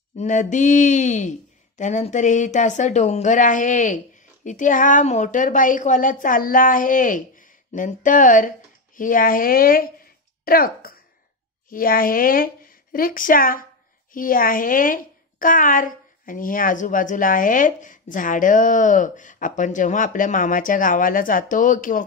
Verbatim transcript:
नदी. त्यानंतर इथे असं डोंगर आहे. इथे हा मोटर बाईकवाला चालला आहे. नंतर ही आहे ट्रक, ही आहे रिक्षा, ही आहे कार आणि हे आजूबाजूला आहेत झाडं. आपण जेव्हा आपल्या मामाच्या गावाला जातो किंवा